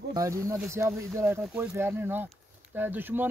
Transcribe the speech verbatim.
जी ने दसिया भी इधर कोई फैर नहीं होना दुश्मन